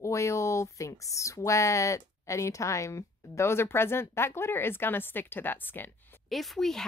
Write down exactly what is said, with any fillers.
oil, think sweat, anytime those are present, that glitter is gonna stick to that skin. If we